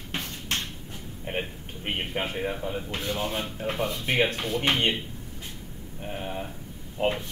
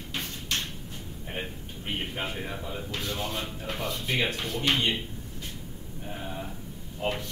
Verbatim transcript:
eller real kanske i det här fallet borde det vara, men i alla fall B två i eh, av